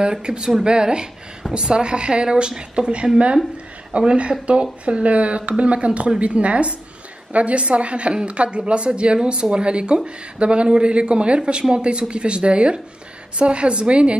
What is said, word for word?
ركبته البارح والصراحه حايره واش نحطو في الحمام اولا نحطو في قبل ما كندخل البيت النعاس. غادي الصراحه نقاد البلاصه ديالو نصورها لكم. دابا غنوريه لكم غير فاش مونطيتو كيفاش داير. صراحه زوين يعني